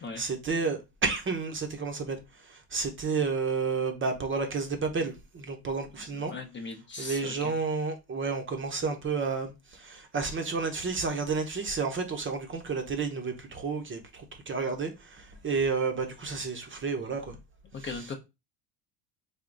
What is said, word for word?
Ouais. C'était. C'était comment ça s'appelle? C'était euh, bah, pendant la Casa de Papel, donc pendant le confinement. Ouais, deux mille dix. Les gens ouais, ont commencé un peu à, à se mettre sur Netflix, à regarder Netflix, et en fait on s'est rendu compte que la télé innovait plus trop, qu'il y avait plus trop de trucs à regarder, et euh, bah du coup ça s'est essoufflé, voilà quoi. Ok, donc toi